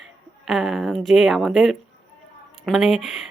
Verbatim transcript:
যে আমাদের মানে